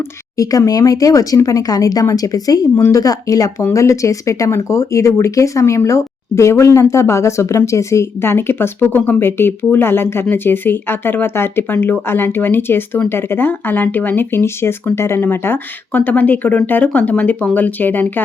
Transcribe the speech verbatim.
ఇక మేమైతే వచ్చిన పని కానిద్దామని చెప్పేసి ముందుగా ఇలా పొంగళ్ళు చేసి పెట్టామనుకో, ఇది ఉడికే సమయంలో దేవుళ్ళనంతా బాగా శుభ్రం చేసి దానికి పసుపు కుంకుమ పెట్టి పూల అలంకరణ చేసి ఆ తర్వాత అరటి పండ్లు అలాంటివన్నీ చేస్తూ ఉంటారు కదా, అలాంటివన్నీ ఫినిష్ చేసుకుంటారన్నమాట. కొంతమంది ఇక్కడ ఉంటారు, కొంతమంది పొంగలు చేయడానికి